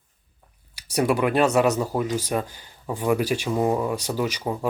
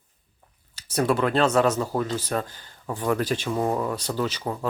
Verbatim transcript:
Всім доброго дня, зараз знаходжуся в дитячому садочку